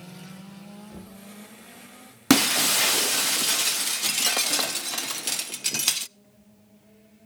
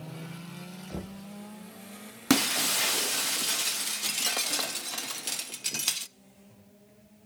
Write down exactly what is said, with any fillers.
(no speech)